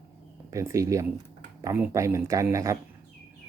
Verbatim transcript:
เป็นสี่เหลี่ยมปั๊มลงไปเหมือนกันนะครับ